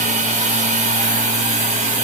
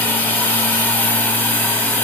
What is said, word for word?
(no speech)